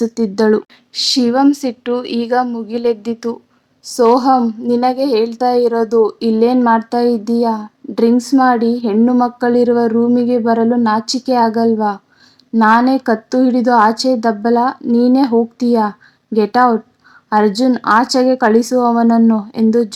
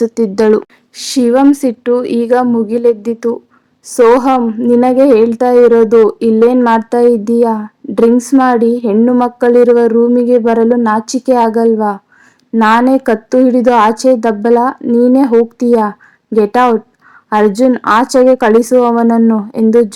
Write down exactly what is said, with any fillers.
ಸುತ್ತಿದ್ದಳು. ಶಿವಂ ಸಿಟ್ಟು ಈಗ ಮುಗಿಲೆದ್ದಿತು. ಸೋಹಂ, ನಿನಗೆ ಹೇಳ್ತಾ ಇರೋದು, ಇಲ್ಲೇನ್ ಮಾಡ್ತಾ ಇದ್ದೀಯಾ? ಡ್ರಿಂಕ್ಸ್ ಮಾಡಿ ಹೆಣ್ಣು ಮಕ್ಕಳಿರುವ ರೂಮಿಗೆ ಬರಲು ನಾಚಿಕೆ ಆಗಲ್ವಾ? ನಾನೇ ಕತ್ತು ಹಿಡಿದು ಆಚೆ ದಬ್ಬಲ, ನೀನೇ ಹೋಗ್ತೀಯಾ? Get out. ಅರ್ಜುನ್, ಆಚೆಗೆ ಕಳಿಸುವವನನ್ನು ಎಂದು